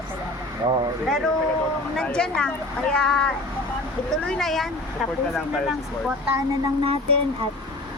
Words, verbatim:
Oh, pero nandyan na, kaya ituloy na yan. Tapusin na lang, supportahan na lang natin at